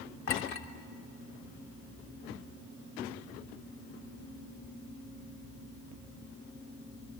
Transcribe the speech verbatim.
(no speech)